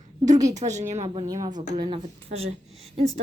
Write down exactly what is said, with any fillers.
Drugiej twarzy nie ma, bo nie ma w ogóle nawet twarzy. Więc to